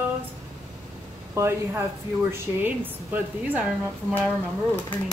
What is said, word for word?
but you have fewer shades. But these, I remember, from what I remember, were pretty